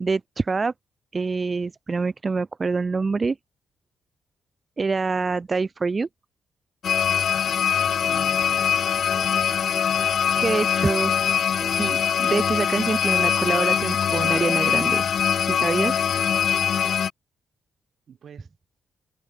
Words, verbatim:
The Trap, eh, espérame que no me acuerdo el nombre. Era Die For You. Que de hecho, sí, de hecho esa canción tiene una colaboración con Ariana Grande. ¿Sí sabías? Pues